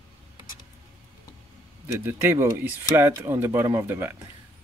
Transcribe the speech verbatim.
that the table is flat on the bottom of the vat.